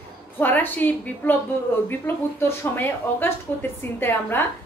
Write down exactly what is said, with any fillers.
ফরাসি বিপ্লব বিপ্লব উত্তর সময়ে অগাস্ট কোতের চিন্তায় আমরা